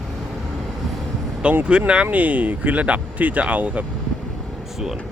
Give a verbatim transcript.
ตรงพื้นน้ำนี่คือระดับที่จะเอาครับส่วน